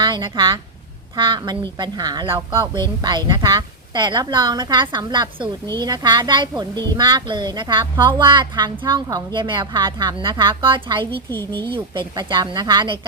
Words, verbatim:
ได้นะคะถ้ามันมีปัญหาเราก็เว้นไปนะคะแต่รับรองนะคะสำหรับสูตรนี้นะคะได้ผลดีมากเลยนะคะเพราะว่าทางช่องของยายแมวพาทำนะคะก็ใช้วิธีนี้อยู่เป็นประจำนะคะใน